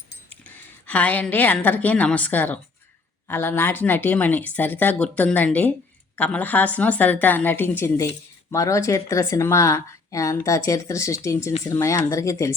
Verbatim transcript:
Hi అండి, అందరికీ నమస్కారం. అలనాటి నటీమణి సరిత గుర్తుందండి. కమల్ హాసన్ సరిత నటించింది మరో చరిత్ర సినిమా. అంత చరిత్ర సృష్టించిన సినిమా అందరికీ తెలుసు.